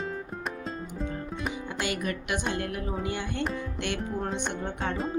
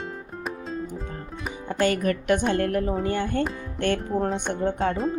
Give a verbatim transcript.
आता हे घट्ट झालेलं लोणी आहे ते पूर्ण सगळं काढून